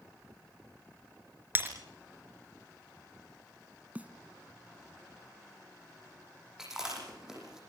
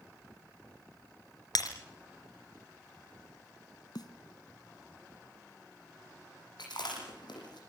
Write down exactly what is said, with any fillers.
(no speech)